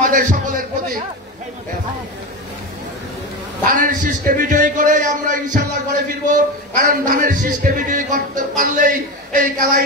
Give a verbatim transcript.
আমাদের সকলের প্রতি ধানের শীষকে বিজয়ী করে আমরা ইনশাআল্লাহ ঘরে ফিরবো, কারণ ধানের শীষকে বিজয়ী করতে পারলেই এই কালাই